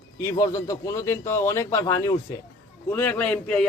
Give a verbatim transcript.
ই পর্যন্ত কোনোদিন তো অনেকবার পানি উঠছে, কোনো একলা এমপি